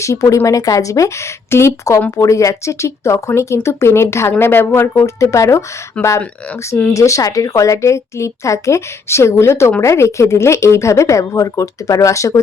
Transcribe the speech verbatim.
বেশি পরিমাণে কাচবে, ক্লিপ কম পড়ে যাচ্ছে, ঠিক তখনই কিন্তু পেনের ঢাকনা ব্যবহার করতে পারো, বা যে শার্টের কলারের ক্লিপ থাকে সেগুলো তোমরা রেখে দিলে এইভাবে ব্যবহার করতে পারো। আশা করি